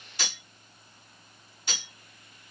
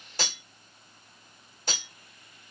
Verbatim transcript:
(no speech)